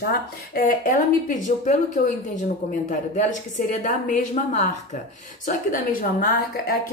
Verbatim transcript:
tá? É, ela me pediu, pelo que eu entendi no comentário delas, que seria da mesma marca. Só que da mesma marca é aqui